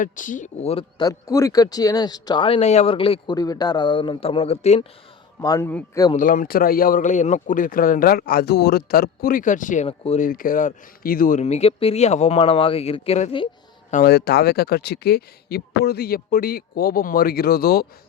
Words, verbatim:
கட்சி ஒரு தற்கூரி கட்சி என ஸ்டாலின் ஐயா அவர்களே கூறிவிட்டார். அதாவது நம் தமிழகத்தின் மாண்புமிக்க முதலமைச்சர் ஐயா அவர்களை என்ன கூறியிருக்கிறார் என்றால், அது ஒரு தற்கூரி கட்சி என கூறியிருக்கிறார். இது ஒரு மிகப்பெரிய அவமானமாக இருக்கிறது. நமது தாவேகா கட்சிக்கு இப்பொழுது எப்படி கோபம் வருகிறதோ